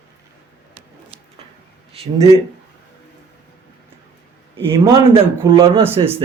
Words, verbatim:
Şimdi iman eden kullarına seslen.